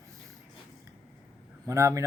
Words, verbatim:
Marami